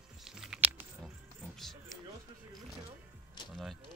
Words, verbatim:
Oh, oops. Oh nein.